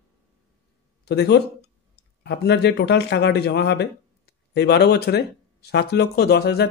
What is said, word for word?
তো দেখুন আপনার যে টোটাল টাকাটি জমা হবে এই বারো বছরে সাত লক্ষ দশ হাজার